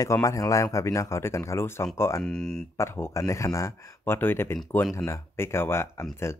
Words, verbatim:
ก็มาทางไลน์ครับพี่น้องเขาด้วยกันเขารู้สองก็อันปัดโหกันในคณะเพราะตัวได้เป็นกวนคณะไปกะว่าอ่ำเจอ